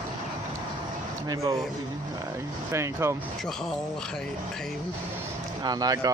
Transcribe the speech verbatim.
Rainbow thing come. Drahal Haven. And I got